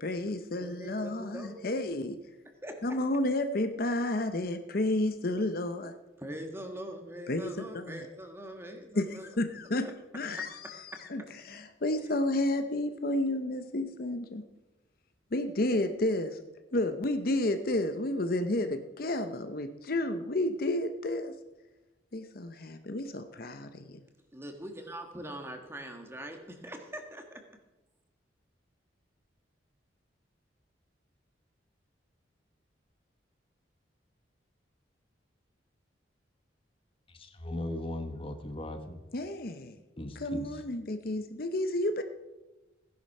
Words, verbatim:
Praise the Lord. Hey, come on, everybody. Praise the Lord. Praise the Lord. Praise the Lord. Praise the Lord. Praise the Lord. We so happy for you, Missy Sandra. We did this. Look, we did this. We was in here together with you. We did this. We so happy. We so proud of you. Look, we can all put on our crowns, right? Hello, everyone. Wealthy Rising. Hey, peace, good peace. Morning, Big Easy. Big Easy, you been...